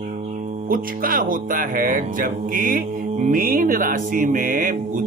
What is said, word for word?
कुछ का होता है, जबकि मीन राशि में